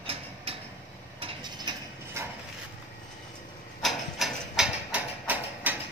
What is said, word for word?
(no speech)